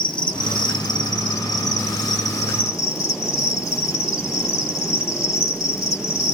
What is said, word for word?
(no speech)